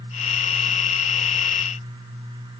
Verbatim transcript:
(no speech)